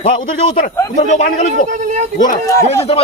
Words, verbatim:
हाँ उधर जाओ उधर उधर जाओ बाहर निकलो इसको